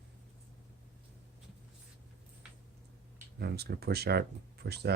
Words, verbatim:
I'm just going to push out, push that